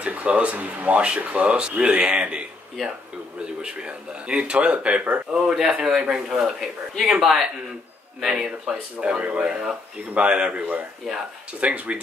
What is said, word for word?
to clothes and you can wash your clothes. Really handy. Yeah. We really wish we had that. You need toilet paper. Oh, definitely bring toilet paper. You can buy it in many of the places along everywhere. the way, though. You can buy it everywhere. Yeah. So things we